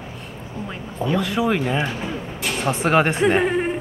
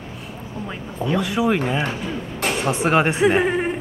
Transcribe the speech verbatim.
思いますよ。面白いね。さすがですね。